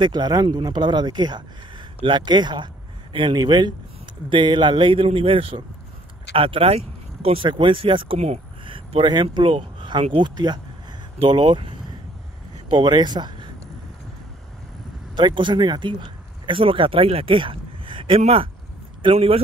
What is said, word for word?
declarando una palabra de queja. La queja en el nivel de la ley del universo atrae consecuencias como, por ejemplo, angustia, dolor, pobreza. Trae cosas negativas. Eso es lo que atrae la queja. Es más, el universo